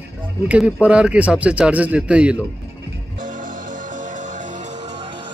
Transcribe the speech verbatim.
उनके भी per hour के हिसाब से चार्जेस लेते हैं ये लोग।